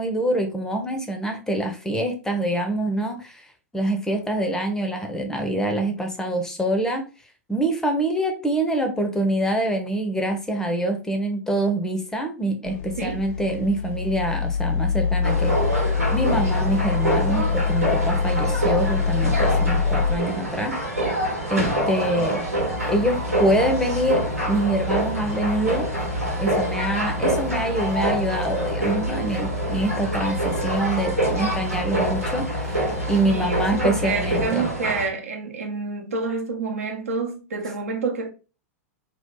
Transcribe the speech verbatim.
muy duro. Y como vos mencionaste, las fiestas, digamos, ¿no? Las fiestas del año, las de Navidad, las he pasado sola. Mi familia tiene la oportunidad de venir, gracias a Dios, tienen todos visa, mi- Sí, especialmente mi familia, o sea, más cercana que mi mamá, mis hermanos, porque mi papá falleció justamente hace unos cuatro años atrás. Este, ellos pueden venir, mis hermanos han venido, eso me ha, eso me ha, ayu- me ha ayudado, digamos, ¿no? en el- en esta transición de no extrañarlos mucho, y mi mamá sí, porque especialmente. digamos que en en todos estos momentos, desde el momento que